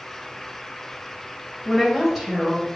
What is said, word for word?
when I left town,